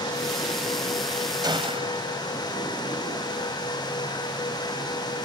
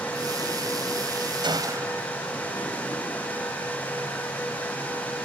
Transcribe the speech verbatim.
(no speech)